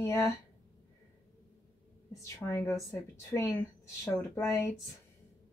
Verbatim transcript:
Here, this triangle, so between the shoulder blades.